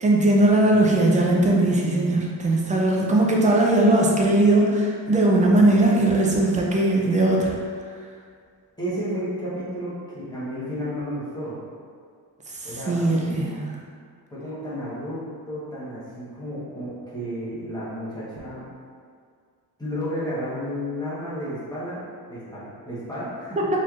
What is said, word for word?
Entiendo la analogía, ya la entendí, sí, señor. Tienes toda la razón. Como que toda la vida lo has creído de una manera y resulta que es de otra. Ese fue el capítulo que a mí el final no me gustó. O Sí, sea, el- fue como tan abrupto, tan así como, como que la muchacha logra agarrar un arma, le dispara, le dispara, le dispara